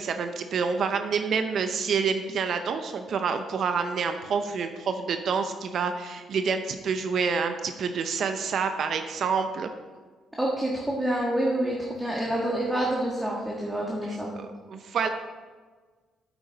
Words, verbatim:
Ça va un petit peu. On va ramener, même si elle aime bien la danse, on, peut, on pourra ramener un prof, une prof de danse qui va l'aider un petit peu, jouer un petit peu de salsa, par exemple. Ok, trop bien. Oui, oui, oui, trop bien. Elle, adore- elle va adorer ça, en fait. Elle va adorer ça. Voilà.